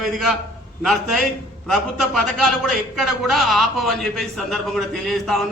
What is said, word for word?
నడుస్తాయి. ప్రభుత్వ పథకాలు కూడా ఎక్కడ కూడా ఆపవని చెప్పేసి సందర్భం కూడా తెలియజేస్తా